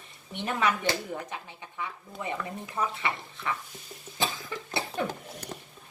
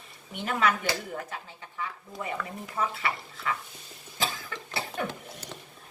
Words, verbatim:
มีน้ำมันเหลือๆจากในกระทะด้วยอ๋อไม่มีทอดไข่ค่ะ